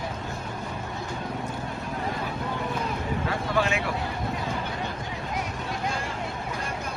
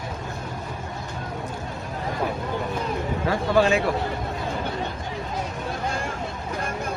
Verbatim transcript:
Assalamualaikum.